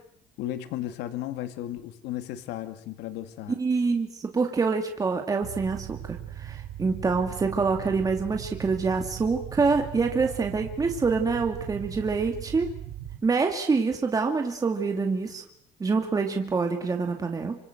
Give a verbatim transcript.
O leite condensado não vai ser o, o necessário, assim, para adoçar. Isso, porque o leite pó é o sem açúcar. Então você coloca ali mais uma xícara de açúcar e acrescenta. Aí mistura, né, o creme de leite, mexe isso, dá uma dissolvida nisso, junto com o leite em pó ali que já tá na panela.